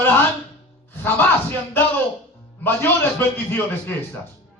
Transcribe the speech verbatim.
Abraham jamás se han dado mayores bendiciones que estas.